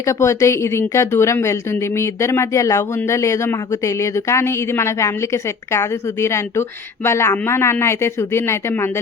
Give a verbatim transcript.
లేకపోతే ఇది ఇంకా దూరం వెళ్తుంది. మీ ఇద్దరి మధ్య లవ్ ఉందో లేదో మాకు తెలియదు, కానీ ఇది మన ఫ్యామిలీకి సెట్ కాదు సుధీర్ అంటూ వాళ్ళ అమ్మ నాన్న అయితే సుధీర్ని అయితే మందలి